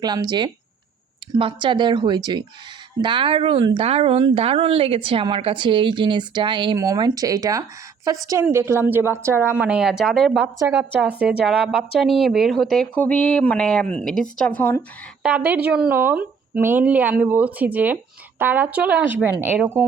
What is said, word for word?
দেখলাম যে বাচ্চাদের হইচই। দারুণ দারুণ দারুণ লেগেছে আমার কাছে এই জিনিসটা, এই মোমেন্ট। এটা ফার্স্ট টাইম দেখলাম যে বাচ্চারা মানে যাদের বাচ্চা কাচ্চা আছে, যারা বাচ্চা নিয়ে বের হতে খুবই মানে ডিস্টার্ব হন, তাদের জন্য মেইনলি আমি বলছি যে তারা চলে আসবেন এরকম